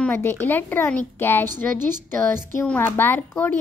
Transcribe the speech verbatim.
मध्ये electronic cash registers किंवा barcode